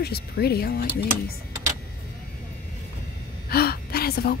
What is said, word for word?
They're just pretty. I like these. Oh, that has a Volkswagen.